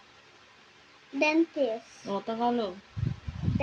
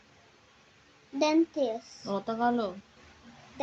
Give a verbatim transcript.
Dentist. O, Tagalog.